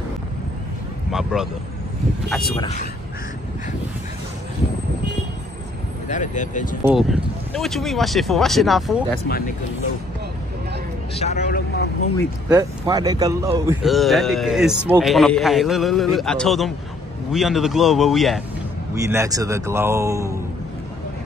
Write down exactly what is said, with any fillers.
My brother. I just wanna. Is that a dead pigeon? Full. What you mean my shit full? My shit not full. That's my nigga Low. Shout out to my homie. That my nigga Low. Uh, that nigga is smoked hey, on hey, a pack. Hey, look, look, look, look. I told him we under the globe. Where we at? We next to the globe.